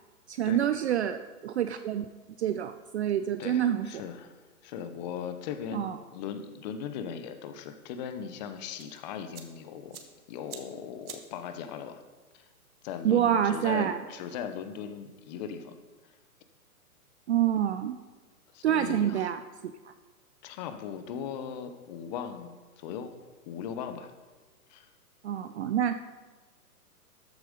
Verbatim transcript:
全都是会开的这种，所以就真的很火。是的，是的，我这边伦伦敦这边也都是，这边你像喜茶已经有有八家了吧，在伦哇塞，只在伦敦一个地方。哦，多少钱一杯啊？喜茶？差不多五磅左右，五六磅吧。哦哦，那